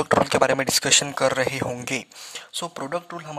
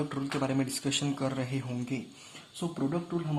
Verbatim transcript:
Product tool के बारे में डिस्कशन कर रहे होंगे। सो प्रोडक्ट टूल हम